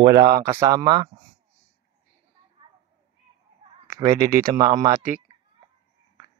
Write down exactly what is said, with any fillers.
Wala kang kasama, pwede dito makamatic.